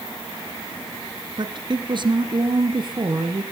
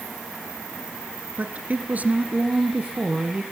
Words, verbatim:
But it was not long before